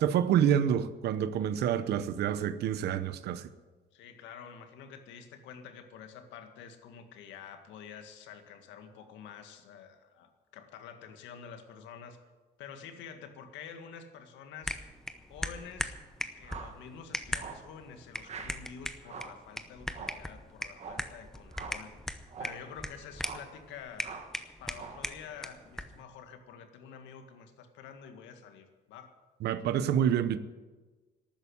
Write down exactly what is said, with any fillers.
se fue puliendo cuando comencé a dar clases de hace quince años casi. Sí, claro, me imagino que te diste cuenta que por esa parte es como que ya podías alcanzar un poco más, eh, a captar la atención de las personas. Pero sí, fíjate, porque hay algunas personas jóvenes que los mismos estudiantes jóvenes se los creen vivos por la falta de autoridad, por la falta de control. Pero yo creo que esa es plática para otro día, mi estimado Jorge, porque tengo un amigo que me está esperando y voy a salir. ¿Va? Me parece muy bien, Vic.